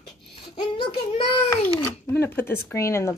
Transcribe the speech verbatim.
And look at mine. I'm going to put this green in the